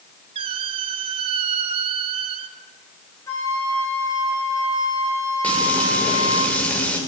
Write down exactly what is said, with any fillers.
(no speech)